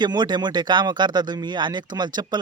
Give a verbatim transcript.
मोठे मोठे काम करता तुम्ही आणि एक तुम्हाला चप्पल